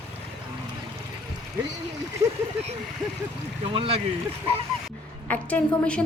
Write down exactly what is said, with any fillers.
কেমন লাগে? একটা ইনফরমেশন